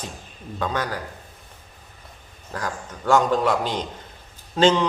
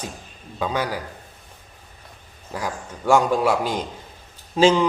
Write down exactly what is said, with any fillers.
ประมาณนั้นนะครับลองเบิ่งรอบนี้หนึ่ง